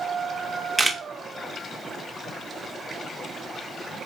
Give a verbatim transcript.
(no speech)